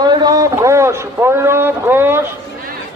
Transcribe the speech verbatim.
Bhairab Ghosh Bhairab Ghosh